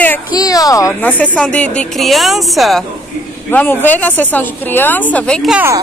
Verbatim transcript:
Aqui, ó, na seção de, de criança. Vamos ver na seção de criança? Vem cá.